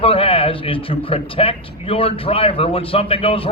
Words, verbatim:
has is to protect your driver when something goes wrong.